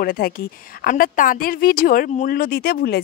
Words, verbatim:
করে থাকি। আমরা তাদের ভিডিওর মূল্য দিতে ভুলে